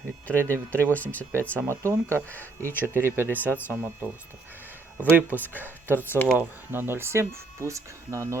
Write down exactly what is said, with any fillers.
три вісімдесят п'ять сама тонка і чотири п'ятдесят сама товста. Випуск торцував на нуль сім, впуск на нуль